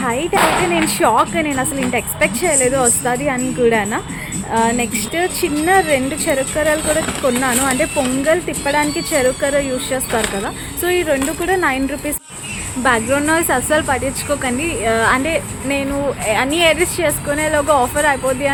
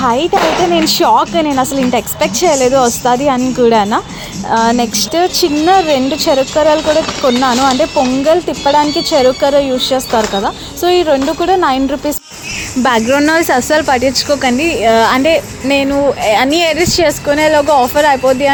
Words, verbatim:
Height అయితే నేను shock, నేను అసలు ఇంత ఎక్స్పెక్ట్ చేయలేదు వస్తుంది అని కూడా. నెక్స్ట్ చిన్న రెండు చెరుకు కర్రలు కూడా కొన్నాను, అంటే పొంగల్ తిప్పడానికి చెరుకు కర్ర యూజ్ చేస్తారు కదా, సో ఈ రెండు కూడా నైన్ రూపీస్. బ్యాక్గ్రౌండ్ నాయిస్ అస్సలు పట్టించుకోకండి, అంటే నేను అన్నీ ఎడిట్ చేసుకునేలోగా ఆఫర్ అయిపోద్ది